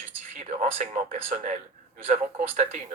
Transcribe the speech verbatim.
justifié de renseignements personnels, nous avons constaté une